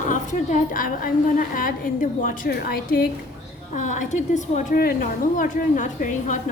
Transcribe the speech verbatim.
After that, I, I'm gonna add in the water. I take uh, I take this water, normal water, not very hot,